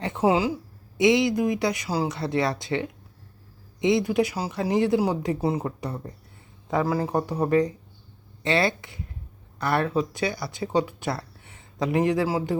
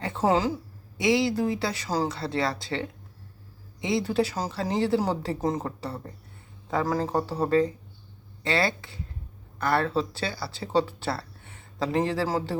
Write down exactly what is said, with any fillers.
এখন এই দুইটা সংখ্যা যে আছে, এই দুইটা সংখ্যা নিজেদের মধ্যে গুণ করতে হবে। তার মানে কত হবে? এক আর হচ্ছে আছে কত? চার। তাহলে নিজেদের মধ্যে